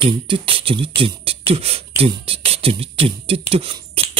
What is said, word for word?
dun dun dun dun dun dun dun dun dun dun